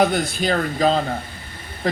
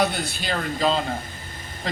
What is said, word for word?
others here in Ghana.